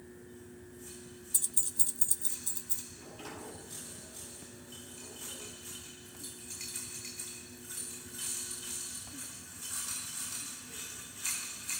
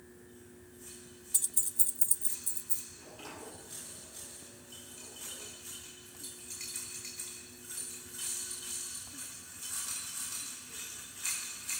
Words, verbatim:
(no speech)